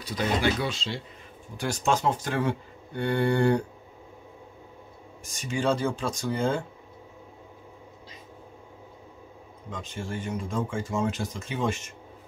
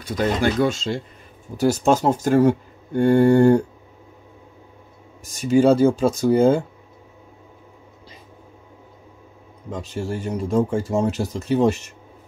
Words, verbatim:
Tutaj jest najgorszy, bo to jest pasmo, w którym yy, C B radio pracuje. Zobaczcie, zejdziemy do dołka i tu mamy częstotliwość